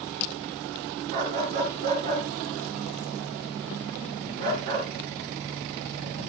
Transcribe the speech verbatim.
(no speech)